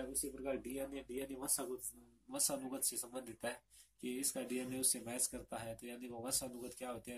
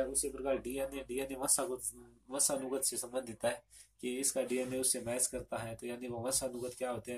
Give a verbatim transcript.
उसी प्रकार DNA DNA वंशानुगत वंशानुगत से संबंधित है कि इसका डीएनए उससे मैच करता है, तो यानी वो वंशानुगत क्या होते हैं,